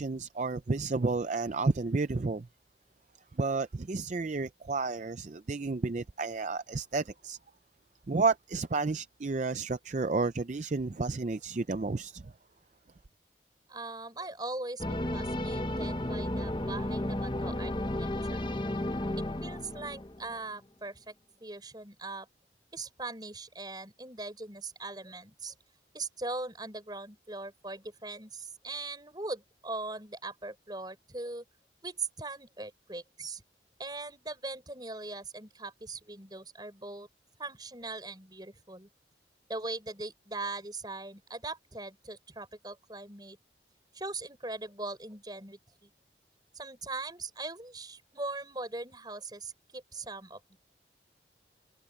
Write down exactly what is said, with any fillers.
actions are visible and often beautiful, but history requires digging beneath uh, aesthetics. What Spanish era structure or tradition fascinates you the most? Um, I always been fascinated by the Bahay de Bato architecture. It feels like a perfect fusion of Spanish and indigenous elements. Stone on the ground floor for defense and wood on the upper floor to withstand earthquakes. And the ventanillas and capiz windows are both functional and beautiful. The way the, de- the design adapted to tropical climate shows incredible ingenuity. Sometimes I wish more modern houses keep some of